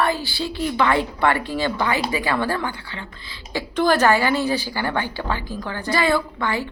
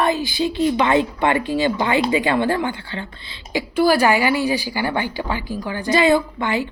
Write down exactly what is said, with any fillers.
সে কি bike পার্কিংয়ে bike দেখে আমাদের মাথা খারাপ, একটুও জায়গা নেই যে সেখানে বাইকটা পার্কিং করা যায়। যাই হোক, বাইক